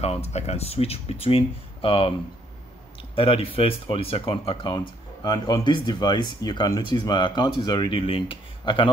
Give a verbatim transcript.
account, I can switch between um, either the first or the second account. And on this device, you can notice my account is already linked. I can